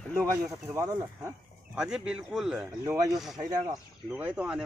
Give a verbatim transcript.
लोगा जो सा फिरवा दो ना। हाँ जी बिल्कुल, लोगा जो सा सही रहेगा। लोगा तो आने